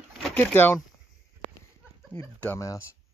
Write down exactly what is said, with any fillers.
Get down. You dumbass.